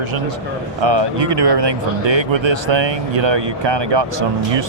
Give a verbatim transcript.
Uh, you can do everything from dig with this thing. You know, you kind of got some use